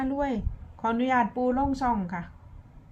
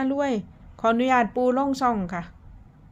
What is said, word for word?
รวยขออนุญาตปูลงช่องค่ะ